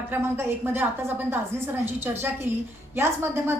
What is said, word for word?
क्रमांक एक मध्ये आताच आपण ताजने सरांची चर्चा केली. याच माध्यमात